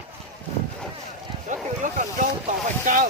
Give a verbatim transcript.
Đó kiểu yêu cần câu tỏ hoạch cao.